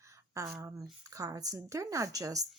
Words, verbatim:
um, cards. And they're not just